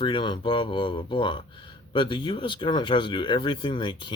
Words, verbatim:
freedom and blah, blah, blah, blah. But the U S government tries to do everything they can